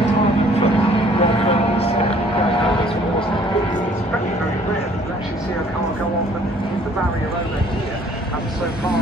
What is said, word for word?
It's very, very rare that you actually see a car go off the barrier over here, and so far